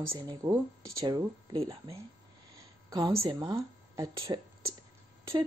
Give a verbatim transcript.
Zennego, teacher, Lilame. Councema, a trip, trip